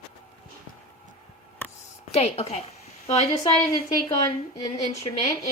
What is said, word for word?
Stay. Okay. Well, I decided to take on an instrument.